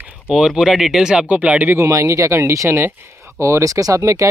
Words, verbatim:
और पूरा डिटेल से आपको प्लाट भी घुमाएंगे क्या कंडीशन है और इसके साथ में क्या